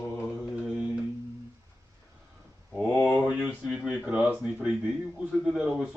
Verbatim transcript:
Огню світлий красний, прийди, вкусити дерево